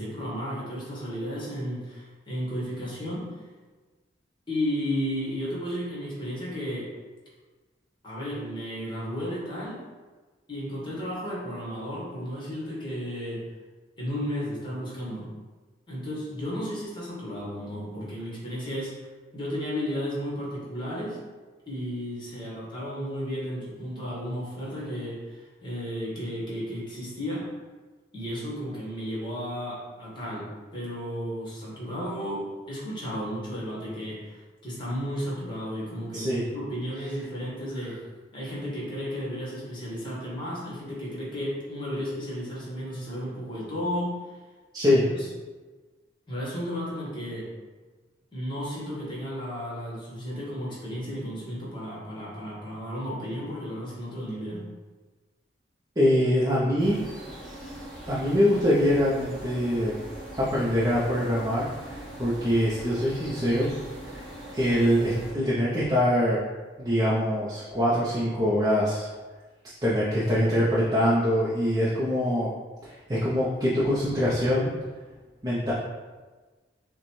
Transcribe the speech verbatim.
programar y todas estas habilidades en, en codificación. Y, y yo te puedo decir en mi experiencia que, a ver, me gradué de tal y encontré trabajo de programador, por no decirte que en un mes de estar buscando. Entonces, yo no sé si está saturado o no, porque mi experiencia es, yo tenía habilidades muy particulares y se adaptaron muy bien en su punto a alguna oferta que, eh, que, que, que existía y eso como que me llevó a, a tal. Pero saturado, he escuchado mucho debate que, que está muy saturado y como que muchas Sí, opiniones diferentes de... Hay gente que cree que deberías especializarte más, hay gente que cree que uno debería especializarse menos y saber un poco de todo. sí. Entonces, la verdad es un debate en el que no siento que tenga la, la suficiente como experiencia y conocimiento para, para, para, para dar una opinión, porque la verdad es que no tengo ni idea. Eh, a mí, a mí me gustaría realmente aprender a programar, porque si yo soy sincero, el, el tener que estar, digamos, cuatro o cinco horas, tener que estar interpretando, y es como, es como que tu concentración mental